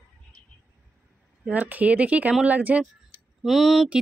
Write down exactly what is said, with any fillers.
এবার খেয়ে দেখি কেমন লাগছে। হুম কি